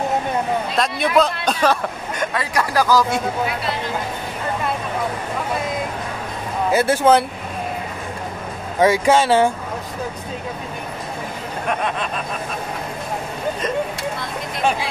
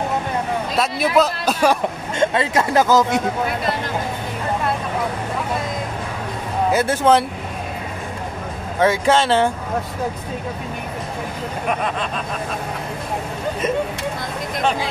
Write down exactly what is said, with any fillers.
Tag nyo po. Arcana Coffee. Arcana Coffee. Okay. Eh, this one. Arcana. Hashtag stay kasi